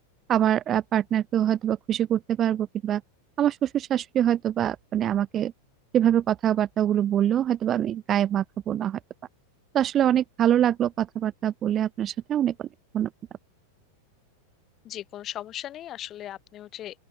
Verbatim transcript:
আমার আ পার্টনারকেও হয়তোবা খুশি করতে পারবো কিংবা আমার শ্বশুর-শাশুড়ি হয়তোবা মানে আমাকে যেভাবে কথাবার্তাগুলো বললেও হয়তোবা আমি গায়ে মাখাবো না হয়তোবা। তো আসলে অনেক ভালো লাগলো কথাবার্তা বলে আপনার সাথে। অনেক, অনেক ধন্যবাদ আপ জি, কোনো সমস্যা নেই। আসলে আপনিও যে